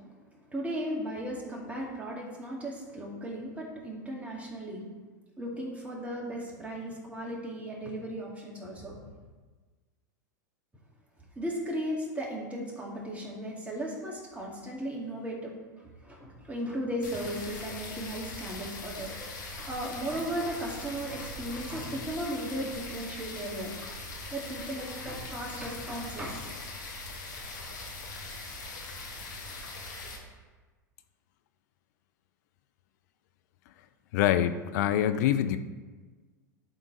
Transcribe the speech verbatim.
Today, buyers compare products not just locally but internationally, looking for the best price, quality, and delivery options also. This creates the intense competition where sellers must constantly innovate to improve their services and optimize standards for them. Uh, moreover, the customer experience has become a major differentiator where people expect fast responses. Right, I agree with you.